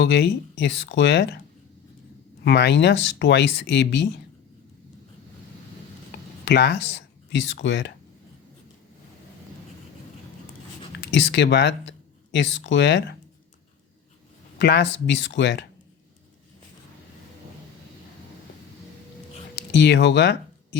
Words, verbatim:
हो गई ए square minus twice A B plus B square. इसके बाद ए स्क्वायर प्लस बी स्क्वायर, ये होगा